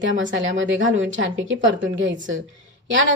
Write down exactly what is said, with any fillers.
त्या मसाल्यामध्ये घालून छानपैकी परतून घ्यायचं. यानंतर